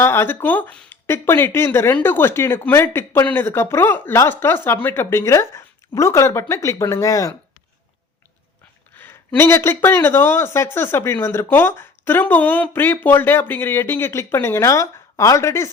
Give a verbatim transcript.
அதுக்கும் டிக் பண்ணிவிட்டு இந்த ரெண்டு கொஸ்டினுக்குமே டிக் பண்ணினதுக்கப்புறம் லாஸ்ட்டாக சப்மிட் அப்படிங்கிற ப்ளூ கலர் பட்டனை கிளிக் பண்ணுங்கள். நீங்கள் கிளிக் பண்ணினதும் சக்ஸஸ் அப்படின்னு வந்திருக்கும். திரும்பவும் ப்ரீ போல் டே அப்படிங்கிற ஹெட்டிங்கை கிளிக் பண்ணிங்கன்னா ஆல்ரெடி